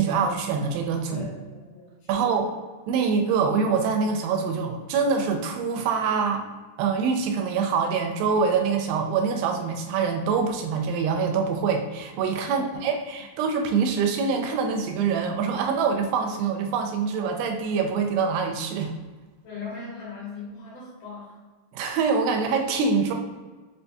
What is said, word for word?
学爱我去选的这个组，然后那一个，因为我在那个小组就真的是突发，呃，运气可能也好一点，周围的那个小我那个小组里面其他人都不喜欢这个，然后也都不会。我一看，哎，都是平时训练看到那几个人，我说啊，那我就放心了，我就放心治吧，再低也不会低到哪里去。对，然后发现他拿了分，哇，那很棒。对，我感觉还挺重。